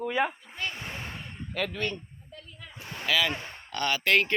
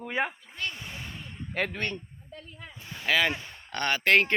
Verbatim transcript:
Kuya? Edwin. Ayan. Uh, thank you.